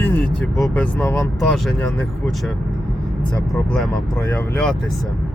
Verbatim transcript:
бо без навантаження не хоче ця проблема проявлятися.